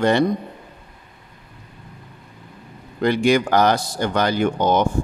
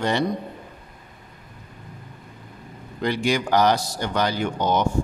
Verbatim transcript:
when will give us a value of